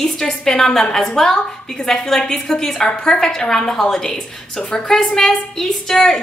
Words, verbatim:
Easter spin on them as well, because I feel like these cookies are perfect around the holidays. So for Christmas, Easter,